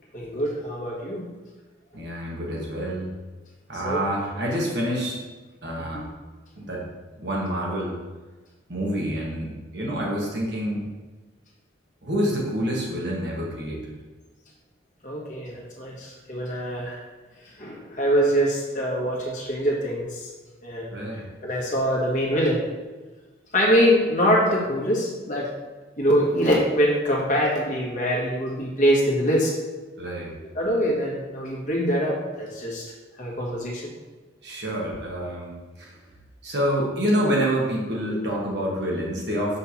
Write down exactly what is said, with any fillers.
Doing good. How about you? Yeah, I'm good as well. So, Uh, I just finished uh, that one Marvel movie, and you know, I was thinking, who is the coolest villain ever created? okay, that's nice. Even uh, I was just uh, watching Stranger Things, and Really? when I saw the main villain, I mean, not the coolest, but you know, like when comparatively where he would be placed in the list. Right. But okay, then now you bring that up. Let's just have a conversation. Sure. Um, so, you know, whenever people talk about villains, they often